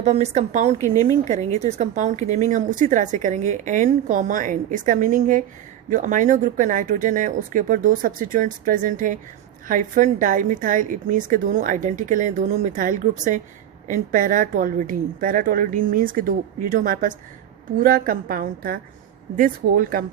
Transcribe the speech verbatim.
जब हम इस कंपाउंड की नेमिंग करेंगे तो इस कंपाउंड की नेमिंग हम उसी तरह से करेंगे, एन कॉमा एन। इसका मीनिंग है जो अमाइनो ग्रुप का नाइट्रोजन है उसके ऊपर दो सब्स्टिट्यूएंट्स प्रेजेंट हैं, hyphen di methyl, it means के दोनों आइडेंटिकल हैं, दोनों मिथाइल ग्रुप्स हैं, एंड पैराटोल्यूडीन। पैराटोल्यूडीन मीन्स के दो, ये जो हमारे पास पूरा कंपाउंड था, दिस होल